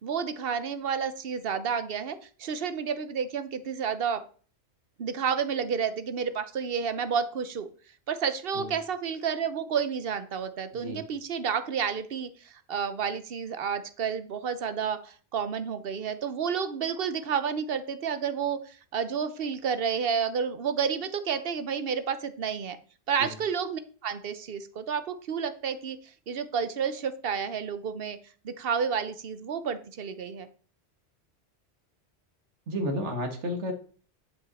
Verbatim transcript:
वो दिखाने वाला चीज़ ज़्यादा आ गया है। सोशल मीडिया पे भी देखिए हम कितनी ज़्यादा दिखावे में लगे रहते हैं कि मेरे पास तो ये है, मैं बहुत खुश हूँ। पर सच में वो हुँ, कैसा फ़ील कर रहे हैं वो कोई नहीं जानता होता है। तो जी। इनके पीछे डार्क रियलिटी अ, वाली चीज़ आजकल बहुत ज़्यादा कॉमन हो गई है। तो वो लोग बिल्कुल दिखावा नहीं करते थे अगर वो अ, जो फ़ील कर रहे हैं, अगर वो गरीब है तो कहते हैं कि भाई मेरे पास इतना ही है। पर हुँ। आजकल लोग नहीं मानते इस चीज़ को। तो आपको क्यों लगता है कि ये जो कल्चरल शिफ्ट आया है लोगों में दिखावे वाली चीज़ वो बढ़ती चली गई है? जी, मतलब आजकल का